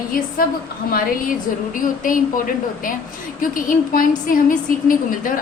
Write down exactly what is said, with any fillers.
ये सब हमारे लिए जरूरी होते हैं, इम्पोर्टेंट होते हैं, क्योंकि इन पॉइंट से हमें सीखने को मिलता है।